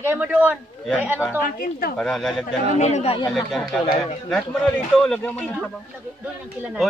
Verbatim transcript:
Lagay mo doon. Yan, ay, ano to? Akin to. Para lalagyan mo. Lalagyan mo. Lahat mo na dito. Lagyan mo na. Doon ang kila natin.